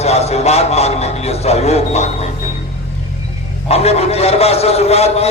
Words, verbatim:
आशीर्वाद मांगने के लिए, सहयोग मांगने के लिए हमने बुद्धियारबा से शुरुआत की।